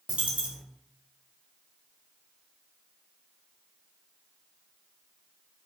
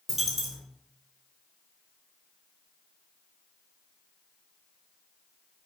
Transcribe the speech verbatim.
(no speech)